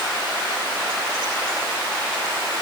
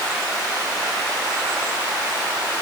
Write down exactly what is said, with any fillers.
(no speech)